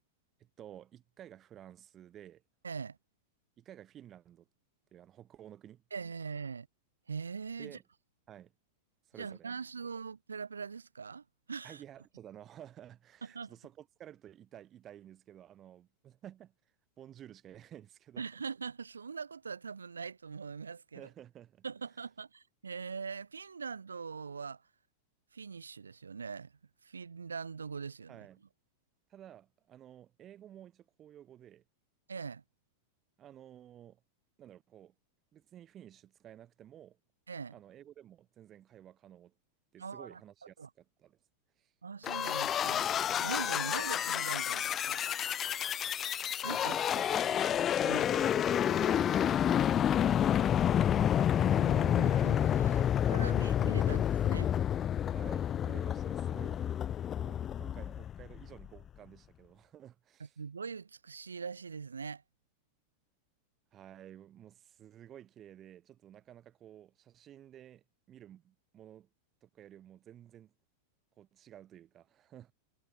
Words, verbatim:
えっと、いっかいがフランスで、ええ、いっかいがフィンランドっていうあの北欧の国ええ、ええ、へえ、じゃ、で、はい、そじゃあフれぞれ、ランスこう語ペラペラですか？あ、いや、ちょっとあのちょっとそこ疲れると痛い、痛いんですけど、あの、ボンジュールしか言えないんですけど。そんなことは多分ないと思いますけど。ええ、フィンランドはフィニッシュですよね。フィンランド語ですよね。はい。ただ、あの、英語も一応公用語で、ええ、あの、なんだろう、こう、別にフィニッシュ使えなくても、ええ。あの、英語でも全然会話可能ってああ、すごいなるほど。話しやすかったです。あ、そうなんですね。なんで、なんでフィンランドなんですか？英語したらすごい、北海、北海道以上に極寒でしたけど。すごい美しいらしいですね。はい、もうすごい綺麗で、ちょっとなかなかこう、写真で見るものとかよりも全然こう違うというか